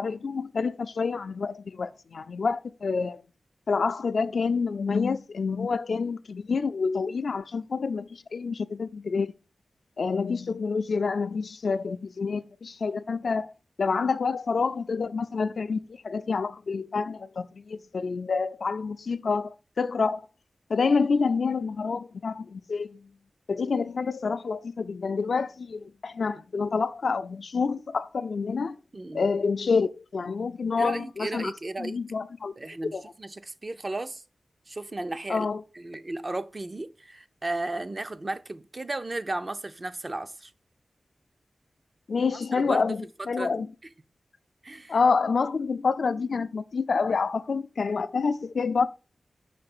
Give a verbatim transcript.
طريقته مختلفة شوية عن الوقت دلوقتي، يعني الوقت في في العصر ده كان مميز إن هو كان كبير وطويل علشان خاطر ما فيش أي مشتتات انتباه، آه، ما فيش تكنولوجيا بقى، ما فيش تلفزيونات، ما فيش حاجة. فأنت لو عندك وقت فراغ هتقدر مثلا تعمل فيه حاجات ليها علاقة بالفن، بالتطريز، بال- تتعلم موسيقى، تقرأ. فدايما في تنمية للمهارات بتاعة الإنسان. فدي كانت حاجة الصراحة لطيفة جدا. دلوقتي احنا بنتلقى أو بنشوف أكتر مننا مم. آه، بنشارك، يعني ممكن ايه نقعد رأيك ايه مثلا على رأيك ايه السوشيال رأيك ميديا أو احنا مش كده. شفنا شكسبير خلاص، شفنا الناحية ال- اه الأوروبي دي. آه ناخد مركب كده ونرجع مصر في نفس العصر. ماشي، مصر حلو برضه في قوي، الفترة حلو دي. قوي. اه مصر في الفترة دي كانت لطيفة قوي، أعتقد كان وقتها الستات برضه